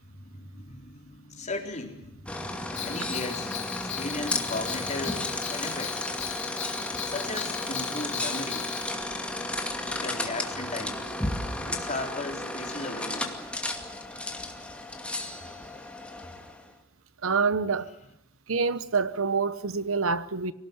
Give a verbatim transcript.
Certainly, many players experience cognitive benefits such as improved memory, quicker reaction time, and sharper spatial awareness. And games that promote physical activity